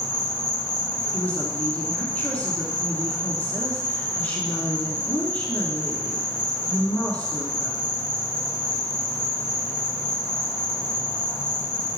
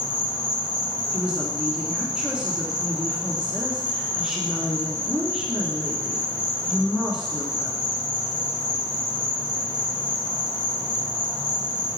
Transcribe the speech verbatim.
He was a leading actress of the Comédie Française, and she married an Englishman lately. You must know her.